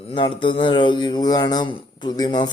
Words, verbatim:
നടത്തുന്ന രോഗികൾക്കാണ് പ്രതിമാസം